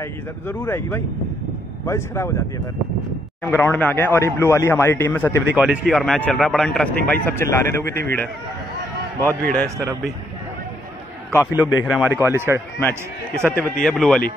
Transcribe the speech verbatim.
आएगी सर, जरूर आएगी भाई, वॉइस खराब हो जाती है फिर। हम ग्राउंड में आ गए और ये ब्लू वाली हमारी टीम है सत्यवती कॉलेज की और मैच चल रहा है, बड़ा इंटरेस्टिंग भाई, सब चिल्ला रहे थे, कितनी भीड़ है, बहुत भीड़ है इस तरफ भी, काफ़ी लोग देख रहे हैं हमारी कॉलेज का मैच। ये सत्यवती है ब्लू वाली।